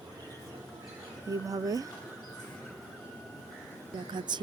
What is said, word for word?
এইভাবে দেখাচ্ছি।